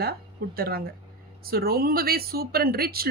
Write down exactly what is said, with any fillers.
கொடுத்துட்றாங்க. ஸோ ரொம்பவே super and rich